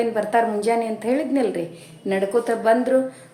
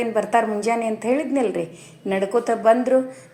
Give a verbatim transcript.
ಏನು ಬರ್ತಾರೆ ಮುಂಜಾನೆ ಅಂತ ಹೇಳಿದ್ನಲ್ರಿ, ನಡ್ಕೋತ ಬಂದರು.